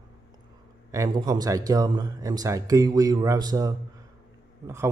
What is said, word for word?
Em cũng không xài Chrome nữa, em xài Kiwi browser, nó không